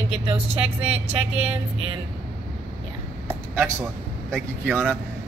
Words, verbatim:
and get those checks in, check-ins, and yeah. Excellent. Thank you, Kiana.